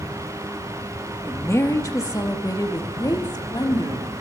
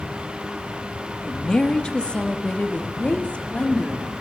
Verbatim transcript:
The marriage was celebrated with great splendor